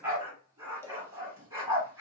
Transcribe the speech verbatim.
(no speech)